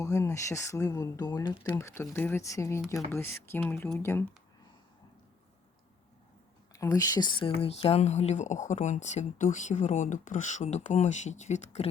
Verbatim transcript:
на щасливу долю тим, хто дивиться відео, близьким людям. Вищі сили, янголів, охоронців, духів роду, прошу, допоможіть відкрити